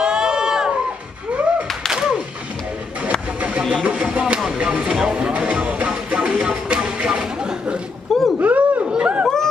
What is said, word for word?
이렇게 포함하면